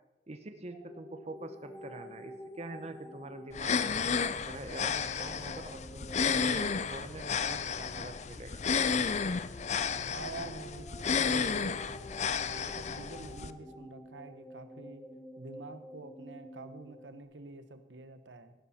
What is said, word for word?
इसी चीज़ पे तुमको फ़ोकस करते रहना है। इससे क्या है ना कि तुम्हारा दिमाग जो है एकदम काम होगा और तुमको पढ़ने में बहुत ज़्यादा मदद मिलेगा। हाँ, जैसे कि मैंने भी सुन रखा है कि काफ़ी दिमाग को अपने काबू में करने के लिए ये सब किया जाता है।